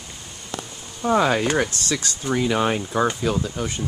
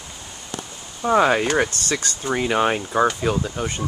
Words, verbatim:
Hi, you're at six three nine Garfield in Ocean